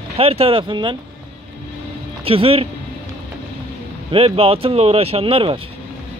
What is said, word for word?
her tarafından küfür ve batılla uğraşanlar var.